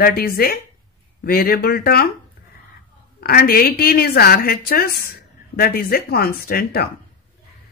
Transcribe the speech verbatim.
that is a variable term, and eighteen is R H S, that is a constant term.